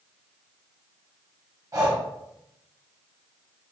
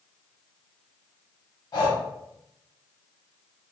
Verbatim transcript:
(no speech)